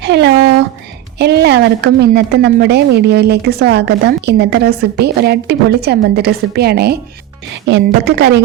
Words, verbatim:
Hello, എല്ലാവർക്കും ഇന്നത്തെ നമ്മുടെ വീഡിയോയിലേക്ക് സ്വാഗതം. ഇന്നത്തെ റെസിപ്പി ഒരു അടിപൊളി ചമ്മന്തി റെസിപ്പിയാണേ. എന്തൊക്കെ കറികൾ